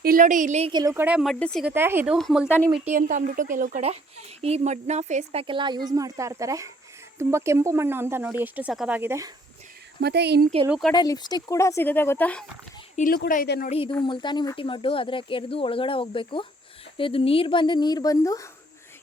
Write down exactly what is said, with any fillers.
ಇಲ್ಲಿ ನೋಡಿ, ಇಲ್ಲಿ ಕೆಲವು ಕಡೆ ಮಡ್ಡು ಸಿಗುತ್ತೆ. ಇದು ಮುಲ್ತಾನಿ ಮಿಟ್ಟಿ ಅಂತ ಅಂದ್ಬಿಟ್ಟು ಕೆಲವು ಕಡೆ ಈ ಮಡ್ಡನ್ನ ಫೇಸ್ ಪ್ಯಾಕ್ ಎಲ್ಲ ಯೂಸ್ ಮಾಡ್ತಾ ಇರ್ತಾರೆ. ತುಂಬ ಕೆಂಪು ಮಣ್ಣು ಅಂತ ನೋಡಿ ಎಷ್ಟು ಸಖತ್ತಾಗಿದೆ. ಮತ್ತು ಇನ್ನು ಕೆಲವು ಕಡೆ ಲಿಪ್ಸ್ಟಿಕ್ ಕೂಡ ಸಿಗುತ್ತೆ ಗೊತ್ತಾ. ಇಲ್ಲೂ ಕೂಡ ಇದೆ ನೋಡಿ, ಇದು ಮುಲ್ತಾನಿ ಮಿಟ್ಟಿ ಮಡ್ಡು. ಆದರೆ ಕೆರೆದು ಒಳಗಡೆ ಹೋಗಬೇಕು. ಇದು ನೀರು ಬಂದು ನೀರು ಬಂದು